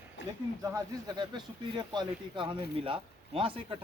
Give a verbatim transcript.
लेकिन जहाँ जिस जगह पे सुपीरियर क्वालिटी का हमें मिला वहाँ से